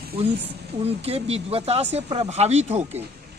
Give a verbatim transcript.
उन उनके विद्वता से प्रभावित होके